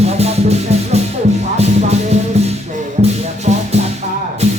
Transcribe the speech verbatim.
พอจะถึงในกลุ่มพันมาเดินเสียเสียฟ้องกันมา